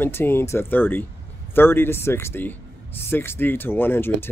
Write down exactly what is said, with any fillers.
seventeen to thirty, thirty to sixty, sixty to one hundred ten.